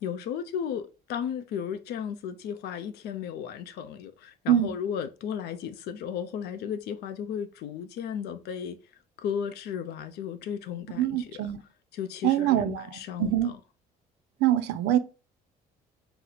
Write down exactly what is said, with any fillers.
有时候就当比如这样子计划一天没有完成，有然后嗯。如果多来几次之后，后来这个计划就会逐渐地被搁置吧，就有这种哦，感觉，这样。就其诶，实还那我蛮伤的。嗯哼。那我想问